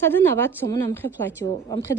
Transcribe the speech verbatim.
სადან ავად სომონ ამხე ფლაჩო ამხე